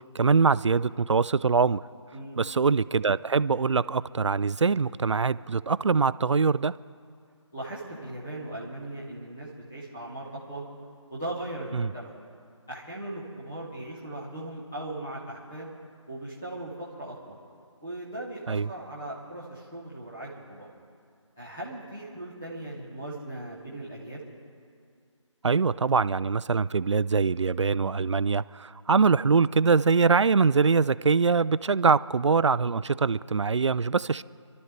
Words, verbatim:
كمان مع زيادة متوسط العمر. بس قُل لي كده، تحب أقول لك أكتر عن إزاي المجتمعات بتتأقلم مع التغيُّر ده؟ لاحظت في اليابان وألمانيا إن الناس بتعيش أعمار أطول وده غير إمم. المجتمع. أحيانا الكبار بيعيشوا لوحدهم أو مع الأحفاد وبيشتغلوا لفترة أطول، وده أيوه. بيأثر على فرص الشغل ورعاية الكبار. هل في حلول تانية للموازنة بين الأجيال؟ أيوه طبعًا، يعني مثلًا في بلاد زي اليابان وألمانيا عملوا حلول كده زي رعاية منزلية ذكية بتشجّع الكبار على الأنشطة الاجتماعية مش بس الشغل.